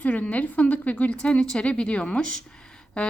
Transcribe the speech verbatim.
ürünleri fındık ve gluten içerebiliyormuş.